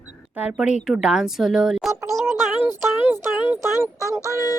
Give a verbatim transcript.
তারপরে একটু ডান্স হলো।